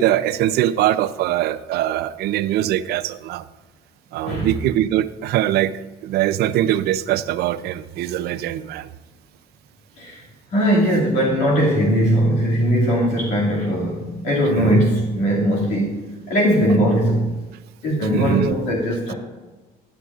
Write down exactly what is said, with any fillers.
the essential part of uh, uh, Indian music as of now. Um, we, we could like there is nothing to be discussed about him. He's a legend, man. Ah, yes, but not his Hindi songs. His Hindi songs are kind of, uh, I don't know, it's ma- mostly, I like his Bengali songs. His Bengali songs are just